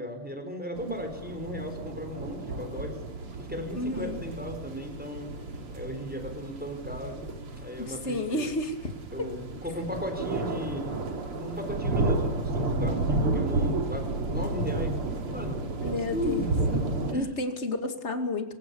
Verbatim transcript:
Era, era tão baratinho, um real você comprava um monte de pacotes, que era vinte e cinco centavos também, então é, hoje em dia vai tudo tão caro. É, sim. Vez, eu comprei um pacotinho de. um pacotinho mesmo, de Pokémon, nove reais. Meu Deus. Tem que gostar muito.